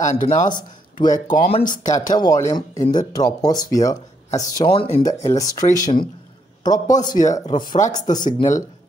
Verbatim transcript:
antennas to a common scatter volume in the troposphere as shown in the illustration. Troposphere refracts the signal